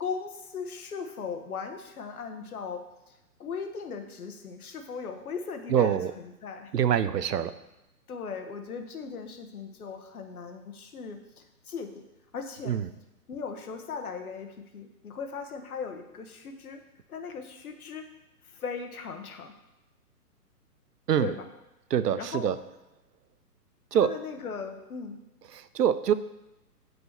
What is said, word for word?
公司是否完全按照规定的执行，是否有灰色地带的又存在。另外一回事儿了。对，我觉得这件事情就很难去界定，而且嗯，你有时候下载一个 A P P，你会发现它有一个须知，但那个须知非常长，对嗯，吧？对的，然后是的。就它的那个，嗯，就就